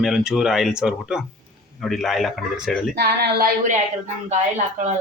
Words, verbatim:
ಮೇಲೆ ಒಂಚೂರು ಆಯಿಲ್ ಸವರ್ಬಿಟ್ಟು ನೋಡಿ ಇಲ್ಲಿ ಆಯಿಲ್ ಹಾಕೊಂಡಿದ್ದಾರೆ ಸೈಡಲ್ಲಿ. ನಾನು ಎಲ್ಲ ಇವರೇ ಹಾಕಿರೋದು, ನಂಗೆ ಆಯಿಲ್ ಹಾಕೊಳ್ಳಲ್ಲ.